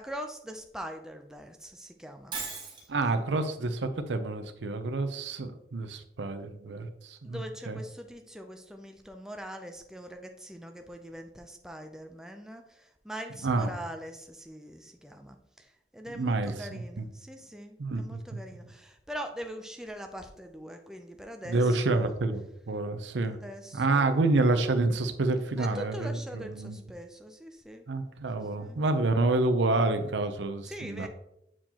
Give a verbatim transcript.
Across the Spider-Verse si chiama. Ah, Across the Spider-Verse, me lo scrivo, Across the Spider-Verse. Dove okay. C'è questo tizio, questo Milton Morales, che è un ragazzino che poi diventa Spider-Man. Miles ah. Morales si, si chiama. Ed è Miles. molto carino. Sì, sì, mm. è molto carino. Però deve uscire la parte due, quindi per adesso... Deve uscire la parte due, sì. Adesso... Ah, quindi è lasciato in sospeso il finale. È tutto lasciato in sospeso, sì, sì. Ah, cavolo. Vabbè, ma lo vedo uguale in caso... Sì, ve...